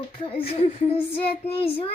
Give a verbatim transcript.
Że, że nie złe.